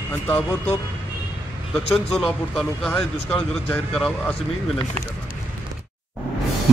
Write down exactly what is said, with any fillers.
आणि ताबडतोब दक्षिण सोलापूर तालुका हा दुष्काळग्रस्त जाहीर करावा अशी मी विनंती करणार.